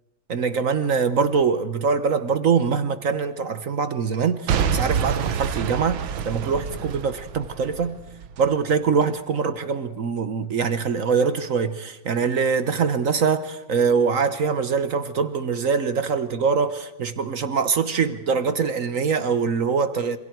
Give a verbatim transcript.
ان كمان برضو بتوع البلد برضو مهما كان انتوا عارفين بعض من زمان، بس عارف بعد مرحله الجامعه لما كل واحد فيكم بيبقى في حته مختلفه، برضو بتلاقي كل واحد فيكم مر بحاجه م... م... يعني خل... غيرته شويه. يعني اللي دخل هندسه آه، وقعد فيها مش زي اللي كان في طب، مش زي اللي دخل تجاره. مش ب... مش ما اقصدش الدرجات العلميه او اللي هو التغ...